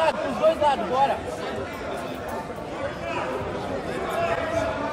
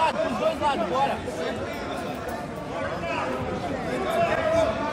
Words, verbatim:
Os dois lados, bora.